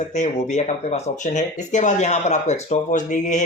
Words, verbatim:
सकते हैं, वो भी एक आपके पास ऑप्शन है। इसके बाद यहाँ पर आपको एक स्टॉप वॉच दी गई है।